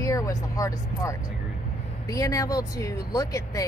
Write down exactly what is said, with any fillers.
Fear was the hardest part. I agree. Being able to look at things